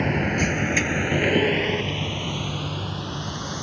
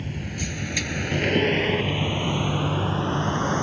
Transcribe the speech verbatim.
(no speech)